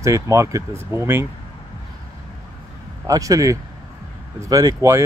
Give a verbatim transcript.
estate market is booming. Actually, it's very quiet.